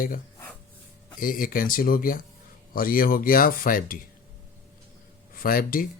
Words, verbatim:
ए ए cancel हो गया और ये हो गया फाइव डी फाइव डी